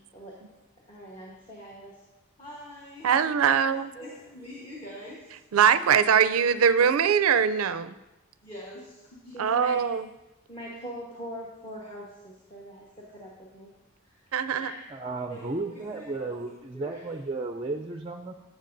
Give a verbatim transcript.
All right, say hi, Alice. Hi. Hello. Nice to meet you guys. Likewise. Are you the roommate or no? Yes. Oh. My poor, poor, poor house sister that has to put up with me. um, who is that? Uh, is that like uh, Liz or something?